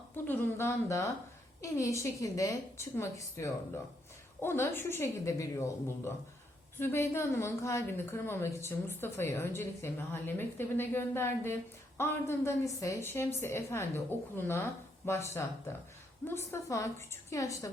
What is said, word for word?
bu durumdan da en iyi şekilde çıkmak istiyordu. O da şu şekilde bir yol buldu. Zübeyde Hanım'ın kalbini kırmamak için Mustafa'yı öncelikle mahalle mektebine gönderdi. Ardından ise Şemsi Efendi okuluna başlattı. Mustafa küçük yaşta